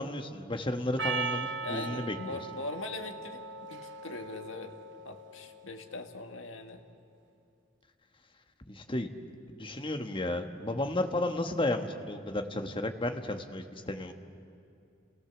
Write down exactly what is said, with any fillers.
tamamlıyorsun. Başarımları tamamlamış yani, bölümünü bekliyorsun. Normal emeklilik bir tutturuyor biraz, evet. altmış beşten sonra yani. İşte düşünüyorum ya. Babamlar falan nasıl dayanmış bu kadar çalışarak? Ben de çalışmayı istemiyorum.